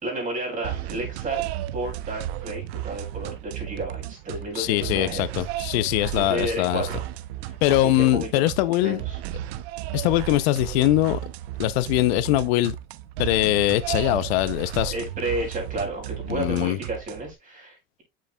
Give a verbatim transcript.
la memoria RAM, el Extra four Dark Play, de color de ocho gigabytes. Sí, sí, exacto. Sí, sí, es la esta, esta. Pero, pero esta build, esta build que me estás diciendo, la estás viendo, es una build prehecha ya, o sea, estás... Es prehecha, claro, aunque tú puedas hacer mm. modificaciones.